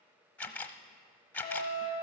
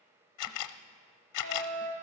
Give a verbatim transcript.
(no speech)